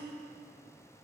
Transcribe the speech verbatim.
(no speech)